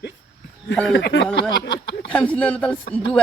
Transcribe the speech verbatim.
Kalau kalau kan, kami sini nonton dua.